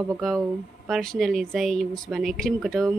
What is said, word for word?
गाव गाव पार्सनेलि जाय इउज बानाय क्रिमखौथ'